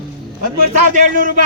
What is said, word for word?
ಹತ್ತು ಸಾವಿರದ ಏಳ್ನೂರು ರೂಪಾಯಿ.